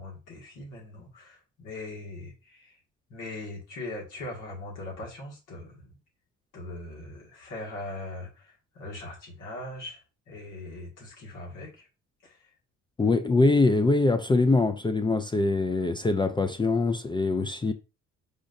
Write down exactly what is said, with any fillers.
mon défi maintenant. Mais mais tu es tu as vraiment de la patience de de faire, heu, le jardinage et tout ce qui va avec. Oui, oui, oui, absolument, absolument. C'est, c'est de la patience et aussi